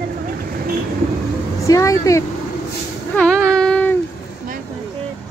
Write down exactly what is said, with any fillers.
Si hi, Tip. Hi.